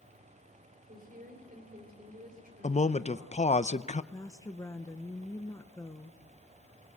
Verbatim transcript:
A moment of pause had come. Master Brandon, you need not go.